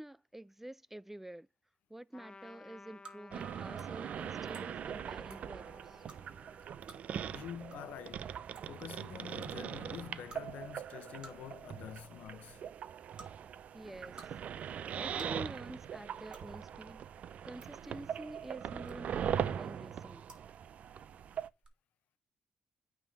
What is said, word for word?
uh, exist everywhere. What matter is improving ourselves instead of comparing to others. You are right. Focusing on your journey is better than stressing about others' marks. Yes, everyone learns at their own speed. Consistency is more important than racing.